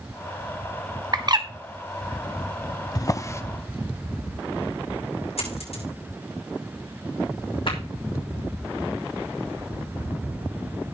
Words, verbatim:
(no speech)